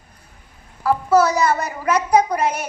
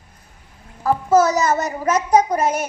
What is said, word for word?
அப்போது அவர் உரத்த குரலில்,